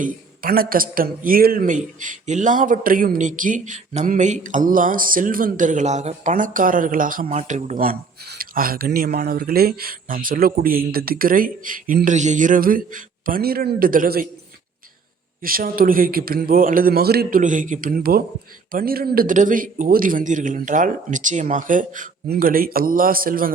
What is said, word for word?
பண கஷ்டம், ஏழ்மை எல்லாவற்றையும் நீக்கி நம்மை அல்லாஹ் செல்வந்தர்களாக பணக்காரர்களாக மாற்றி விடுவான். ஆக கண்ணியமானவர்களே, நாம் சொல்லக்கூடிய இந்த திக்ரை இன்றைய இரவு பனிரெண்டு தடவை இஷா தொழுகைக்கு பின்போ அல்லது மக்ரிப் தொழுகைக்கு பின்போ பனிரெண்டு தடவை ஓதி வந்தீர்கள் என்றால் நிச்சயமாக உங்களை அல்லாஹ் செல்வந்த